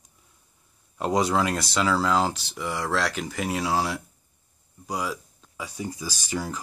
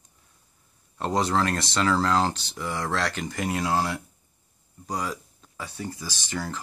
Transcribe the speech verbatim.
I was running a center mount uh, rack and pinion on it, but I think this steering